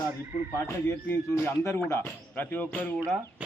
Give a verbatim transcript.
ఇప్పుడు పాటలు చేర్పించుంది అందరూ కూడా ప్రతి ఒక్కరు కూడా